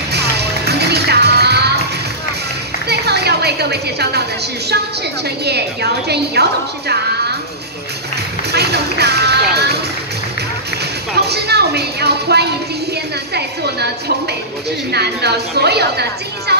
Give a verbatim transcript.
最后要为各位介绍到的是双城春叶姚振义姚董事长，欢迎董事长。同时呢，我们也要欢迎今天呢在座呢从北至南的所有的经销